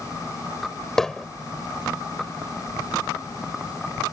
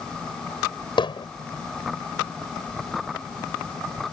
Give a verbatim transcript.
(no speech)